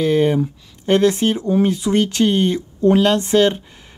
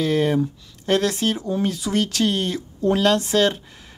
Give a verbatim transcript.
Eh, es decir, un Mitsubishi, un Lancer